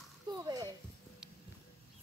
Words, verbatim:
Dove?